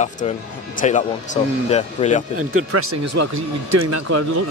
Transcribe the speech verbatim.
after and take that one. So mm. yeah, really happy. And good pressing as well, because you're doing that quite a lot.